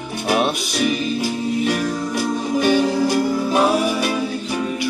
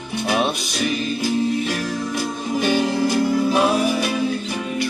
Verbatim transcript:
I'll see you in my